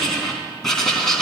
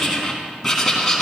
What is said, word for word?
(no speech)